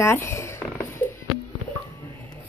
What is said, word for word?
God.